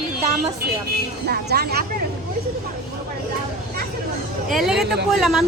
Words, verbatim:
দাম আছে না জানি আপনারা পরিচিত মানুষ মনে করেন এর লেগে তো কইলাম।